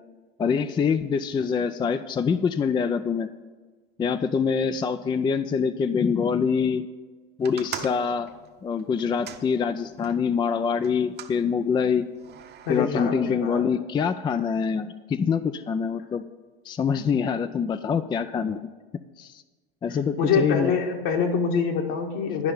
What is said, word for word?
और एक से एक डिशेज है साहिब, सभी कुछ मिल जाएगा तुम्हें यहाँ पे। तुम्हें साउथ इंडियन से लेके बंगाली, उड़ीसा, गुजराती, राजस्थानी, मारवाड़ी, फिर मुगलई, फिर ऑथेंटिक बंगाली, क्या खाना है यार, कितना कुछ खाना है, मतलब समझ नहीं आ रहा। तुम बताओ क्या खाना है। ऐसा तो कुछ मुझे है ही पहले नहीं। पहले तो मुझे ये बताओ कि